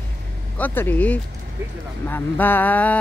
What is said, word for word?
것들이 많바.